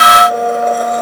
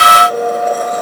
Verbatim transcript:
(no speech)